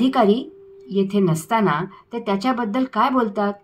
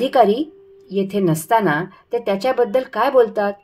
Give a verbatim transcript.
अधिकारी येथे नसताना ते त्याच्याबद्दल काय बोलतात?